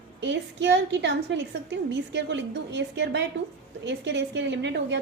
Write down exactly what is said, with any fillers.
ए square की terms में लिख सकती हूँ, बी स्क्वायर को लिख दूँ ए स्क्वायर बाय टू, तो ए स्क्वायर ए स्क्वायर एलिमिनेट हो गया,